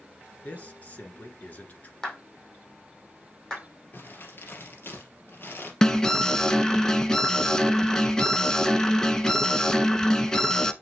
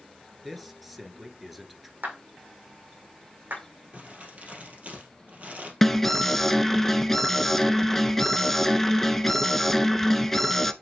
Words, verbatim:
This simply isn't true.